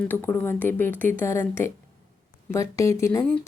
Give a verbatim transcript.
ತಂದು ಕೊಡುವಂತೆ ಬೇಡ್ತಿದ್ದಾರಂತೆ. ಬಟ್ಟೆ ದಿನನಿತ್ಯ